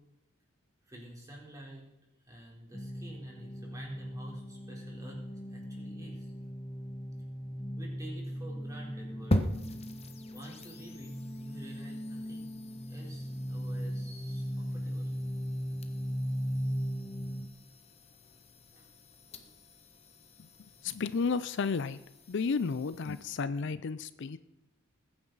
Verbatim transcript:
feeling sunlight and the skin, and it reminds them how special Earth actually is. We take it for granted, but once you leave it, you realize nothing else was comfortable. Speaking of sunlight, do you know that sunlight in space